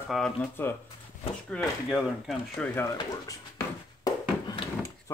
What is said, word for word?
tripod. Let's uh, I'll screw that together and kind of show you how that works.